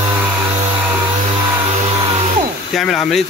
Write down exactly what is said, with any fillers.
تعمل عملية